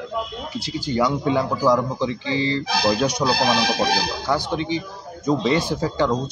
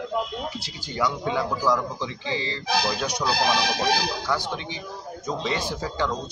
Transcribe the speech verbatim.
किसी किसी यंग पिला आरंभ करके वयोज्येष्ठ लोक मान पर्यटन खास करके जो बेस इफेक्टा रोचे